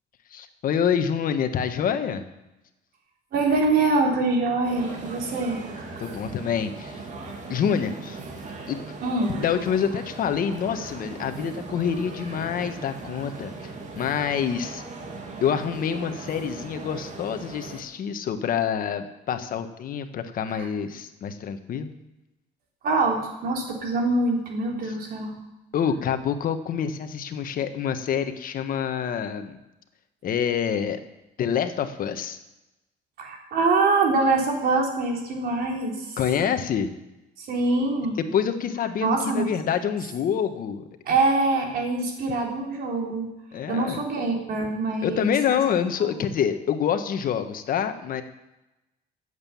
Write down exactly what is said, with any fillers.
Oi, oi, Júnior, tá joia? Oi, Daniel, tô joia. E você? Tô bom também. Júnior, e- da Hum. última vez eu até te falei, nossa, velho, a vida tá correria demais da conta, mas eu arrumei uma sériezinha gostosa de assistir, só pra passar o tempo, pra ficar mais, mais tranquilo. Qual? Nossa, tô precisando muito, meu Deus do céu. Ô, acabou que eu comecei a assistir uma, che- uma série que chama é, The Last of Us. Ah, The Last of Us, conheço demais. Conhece? Sim. Depois eu fiquei sabendo que, Nossa, na verdade, é um jogo. é, é inspirado em um jogo. Eu não sou É. gamer, Eu também mas não, eu não assim, sou. Quer dizer, eu gosto de jogos, tá? Mas